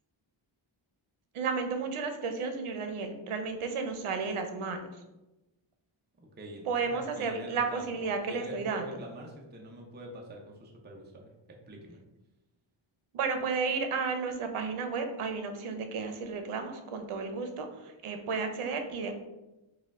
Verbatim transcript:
Lamento mucho la situación, señor Daniel. Realmente se nos sale de las manos. Ok, entonces Podemos aquí en hacer el la reclamo, posibilidad que le ¿qué estoy debo dando. reclamar si usted no me puede pasar con sus supervisores? Explíqueme. Bueno, puede ir a nuestra página web, hay una opción de quejas y reclamos, con todo el gusto, eh, puede acceder y de